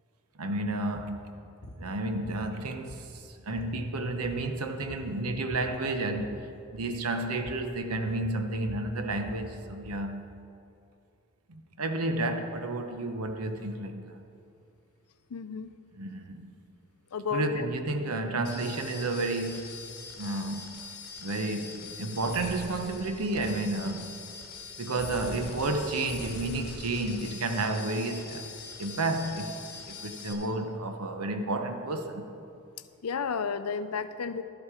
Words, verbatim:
I mean, uh, I mean uh, things. I mean, people they mean something in native language, and these translators they kind of mean something in another language. So yeah, I believe that. What about you? What do you think? Like, uh, Mm-hmm. what do About you think? what? You think uh, translation is a very, uh, very important responsibility? I mean, uh, because uh, if words change, if meanings change, it can have various uh, impact. If, if it's a word of a very important person. Yeah, the impact can be